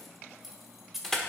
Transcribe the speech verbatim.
(no speech)